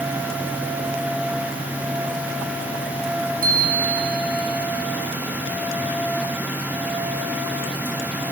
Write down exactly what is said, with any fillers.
(no speech)